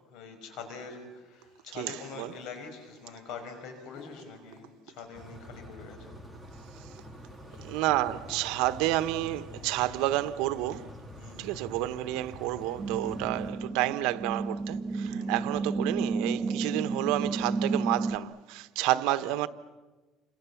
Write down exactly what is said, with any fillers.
এই ছাদের ছাদে কোনো কি লাগিয়েছিস, মানে কার্টেন টাইপ করেছিস নাকি ছাদে এমনি খালি পড়ে গেছে? না, ছাদে আমি ছাদ বাগান করব, ঠিক আছে, বোগানভেলিয়া আমি করব, তো ওটা একটু টাইম লাগবে আমার করতে, এখনো তো করিনি। এই কিছুদিন হলো আমি ছাদটাকে মাজলাম। ছাদ মাজ আমার